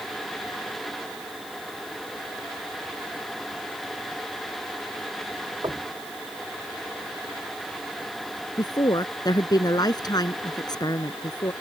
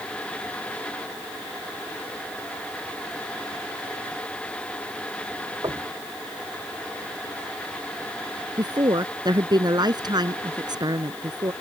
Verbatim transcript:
Before, there had been a lifetime of experiment before